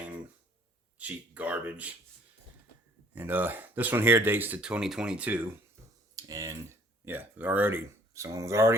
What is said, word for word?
same cheap garbage. And uh, this one here dates to twenty twenty-two. And yeah, it was already, someone was already